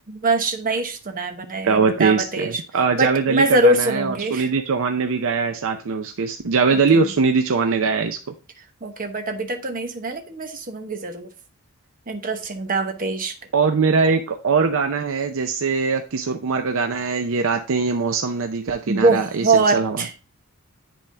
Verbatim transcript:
बस नहीं सुना है मैंने। दावत दावत इश्क है। इश्क। आ, बट जावेद अली मैं का जरूर गाना है और सुनूंगी। सुनिधि चौहान ने भी गाया है साथ में उसके। जावेद अली ओके। और सुनिधि चौहान ने गाया है इसको। ओके बट अभी तक तो नहीं सुना है, लेकिन मैं इसे सुनूंगी जरूर। इंटरेस्टिंग, दावत इश्क। और मेरा एक और गाना है, जैसे किशोर कुमार का गाना है, ये रातें ये मौसम नदी का किनारा ये चंचल बहुत हवा।